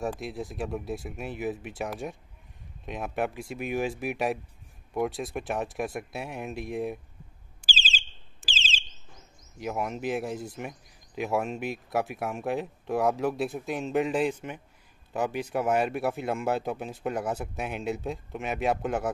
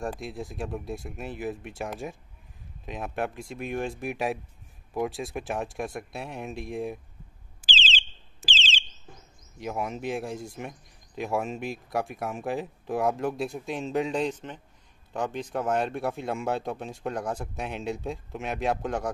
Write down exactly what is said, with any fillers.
आती है, जैसे कि आप लोग देख सकते हैं यूएसबी चार्जर। तो यहाँ पे आप किसी भी यूएसबी टाइप पोर्ट से इसको चार्ज कर सकते हैं। एंड ये ये हॉर्न भी है गाइस इसमें, तो ये हॉर्न भी काफ़ी काम का है। तो आप लोग देख सकते हैं इनबिल्ड है इसमें। तो अभी इसका वायर भी काफ़ी लंबा है, तो अपन इसको लगा सकते हैं हैंडल पे। तो मैं अभी आपको लगा